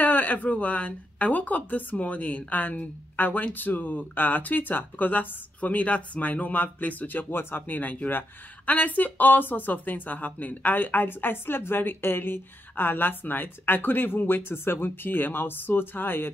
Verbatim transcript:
Hello everyone. I woke up this morning and I went to uh, Twitter because that's for me that's my normal place to check what's happening in Nigeria, and I see all sorts of things are happening. I I, I slept very early uh, last night. I couldn't even wait till seven p m I was so tired.